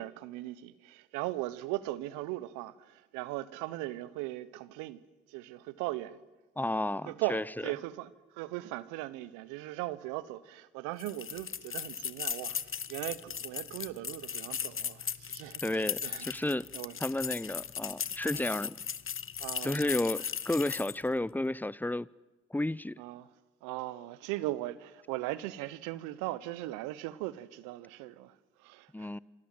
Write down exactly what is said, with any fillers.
community， 然后我如果走那条路的话，然后他们的人会 complain， 就是会抱怨啊，会抱确实，对会反会会反馈到那一家，就是让我不要走。我当时我就觉得很惊讶，哇，原来我连公有的路都不让走啊！对，就是他们那个啊是这样的，啊、就是有各个小区有各个小区的规矩啊。哦，这个我我来之前是真不知道，这是来了之后才知道的事儿吧？嗯。